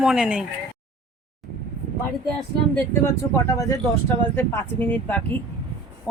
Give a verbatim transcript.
মনে নেই। বাড়িতে আসলাম, দেখতে পাচ্ছ কটা বাজে, দশটা বাজতে পাঁচ মিনিট বাকি।